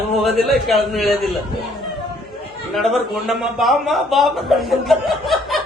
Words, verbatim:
ಹೋಗೋದಿಲ್ಲ, ಕೆಳಗ್ ಇಳಿಯೋದಿಲ್ಲ. ನಡಬರ್ ಗುಂಡಮ್ಮ ಬಾಮ್ಮ ಬಾಮ್ಮ